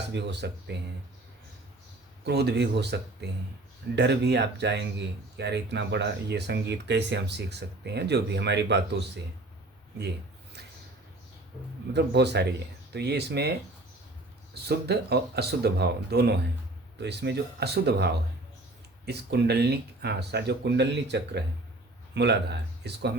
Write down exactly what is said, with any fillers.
भी हो सकते हैं, क्रोध भी हो सकते हैं, डर भी आप जाएंगे कि यार इतना बड़ा ये संगीत कैसे हम सीख सकते हैं, जो भी हमारी बातों से ये मतलब बहुत सारी है। तो ये इसमें शुद्ध और अशुद्ध भाव दोनों हैं। तो इसमें जो अशुद्ध भाव है, इस कुंडलिनी हाँ सा जो कुंडलिनी चक्र है मूलाधार, इसको हम